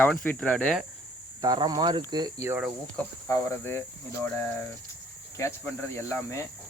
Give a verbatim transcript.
Seven feet rod தரமாக இருக்குது. இதோட ஊக்கப் ஆகிறது, இதோட கேட்ச் பண்ணுறது எல்லாமே